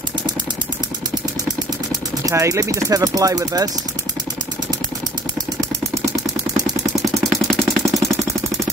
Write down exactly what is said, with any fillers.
Okay, let me just have a play with this.